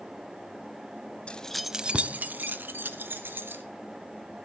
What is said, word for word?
(no speech)